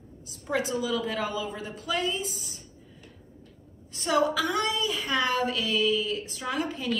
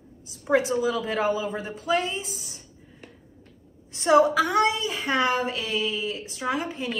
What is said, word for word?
spritz a little bit all over the place. So I have a strong opinion